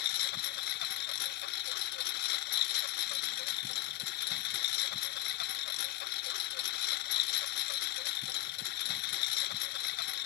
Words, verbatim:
(no speech)